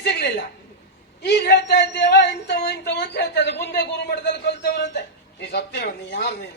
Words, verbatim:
ಸಿಗ್ಲಿಲ್ಲ. ಈಗ ಹೇಳ್ತಾ ಇದ್ದೇವ ಇಂಥವ ಇಂಥವ ಅಂತ ಹೇಳ್ತಾ ಇದ್ದೆ. ಮುಂದೆ ಗುರು ಮಠದಲ್ಲಿ ಕಲ್ತವ್ರಂತೆ. ನೀ ಸತ್ಯ ಹೇಳ, ನೀ ಯಾರು ನೀನು?